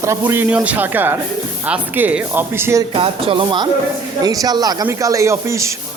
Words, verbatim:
Tarapur union শাখার আজকে অফিসের কাজ চলমান। ইনশাআল্লাহ আগামীকাল এই অফিস